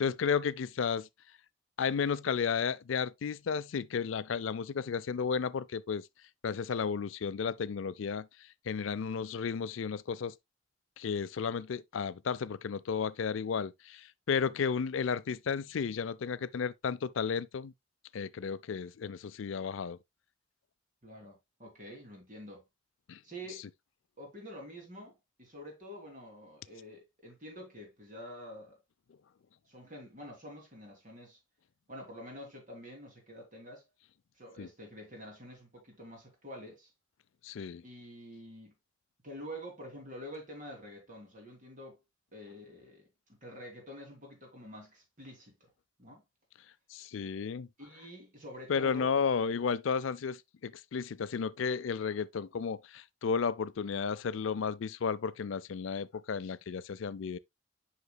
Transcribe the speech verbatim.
Entonces creo que quizás hay menos calidad de, de artistas, sí, que la, ca- la música siga siendo buena porque pues gracias a la evolución de la tecnología generan unos ritmos y unas cosas que es solamente adaptarse porque no todo va a quedar igual, pero que un- el artista en sí ya no tenga que tener tanto talento, eh, creo que es- en eso sí ha bajado. Claro, ok, lo entiendo. Sí, Sí, opino lo mismo y sobre todo, bueno, eh, entiendo que pues ya son, gen- bueno, somos generaciones, bueno, por lo menos yo también, no sé qué edad tengas, so- sí, este, de generaciones un poquito más actuales sí, y que luego, por ejemplo, luego el tema del reggaetón, o sea, yo entiendo eh, que el reggaetón es un poquito como más explícito, ¿no? sí. Y sobre Pero todo, no, igual todas han sido ex- explícitas, sino que el reggaetón como tuvo la oportunidad de hacerlo más visual porque nació en la época en la que ya se hacían videos.